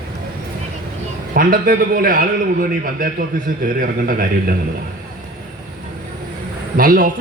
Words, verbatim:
പണ്ടത്തേതുപോലെ ആളുകൾ മുഴുവൻ ഈ പഞ്ചായത്ത് ഓഫീസിൽ കയറി ഇറങ്ങേണ്ട കാര്യമില്ല എന്നുള്ളതാണ്. നല്ല